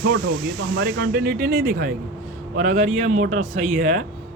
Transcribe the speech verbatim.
Short होगी तो हमारी कंटिन्यूटी नहीं दिखाएगी। और अगर ये मोटर सही है